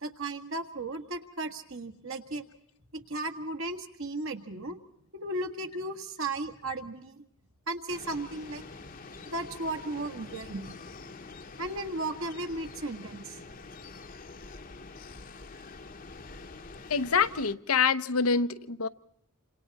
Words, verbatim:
The kind of road that cuts deep, like a, a cat wouldn't scream at you. It would look at you, sigh audibly, and say something like, "That's what you are wearing," and then walk away mid sentence. Exactly. Cats wouldn't